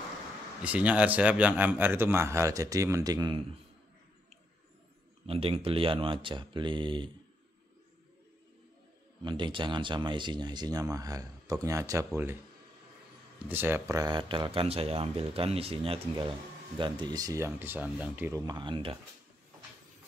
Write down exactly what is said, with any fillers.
isinya R C F yang M R itu mahal, jadi mending mending beli anu aja, beli mending jangan sama isinya, isinya mahal, boxnya aja boleh. Nanti saya pretelkan, saya ambilkan isinya, tinggal ganti isi yang disandang di rumah Anda.